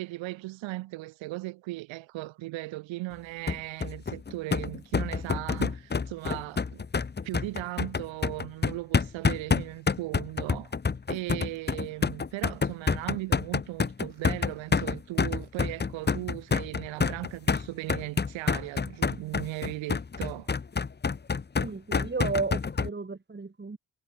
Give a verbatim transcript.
Vedi, poi giustamente queste cose qui, ecco, ripeto, chi non è nel settore, chi non ne sa, insomma, più di tanto non lo può sapere fino in fondo. E, però, insomma, è un ambito molto molto bello, penso che tu, poi ecco, tu sei nella branca giusto penitenziaria, giu- mi avevi detto. Sì, sì, io opterò per fare il conto.